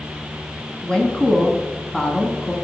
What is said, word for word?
When cool, follow cold.